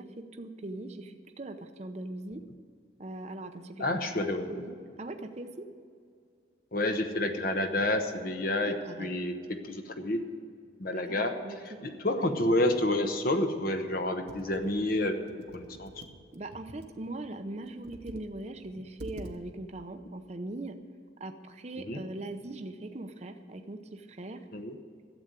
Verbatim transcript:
fait tout le pays, j'ai fait plutôt la partie Andalousie. Euh, alors attends, j'ai fait Ah, quoi? je suis allé au... Ah ouais, t'as fait aussi? Ouais, j'ai fait la Granada, Sevilla et Pareil. puis quelques autres villes, D'accord, Malaga. ok. Et toi, quand tu voyages, tu voyages seul ou tu voyages genre avec des amis, avec des connaissances? Bah, en fait, moi, la majorité de mes voyages, je les ai faits euh, avec mes parents, en famille. Après, euh, Mhm, l'Asie, je l'ai fait avec mon frère, avec mon petit frère. mhm.